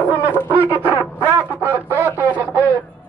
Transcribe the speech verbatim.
in this freaking true bracket for advantage is good.